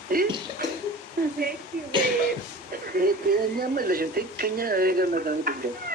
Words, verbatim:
Thank you, babe. Eh, kanya malasyon. Kanya, kanya, kanya, kanya.